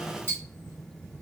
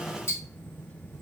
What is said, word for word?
(no speech)